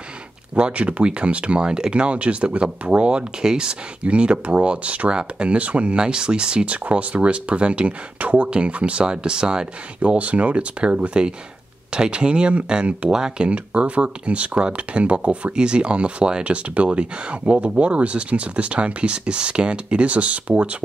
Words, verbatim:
Roger Dubuis comes to mind, acknowledges that with a broad case, you need a broad strap, and this one nicely seats across the wrist, preventing torquing from side to side. You'll also note it's paired with a titanium and blackened Urwerk inscribed pin buckle for easy on-the-fly adjustability. While the water resistance of this timepiece is scant, it is a sports